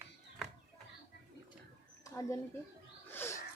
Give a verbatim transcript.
আর জন্য কি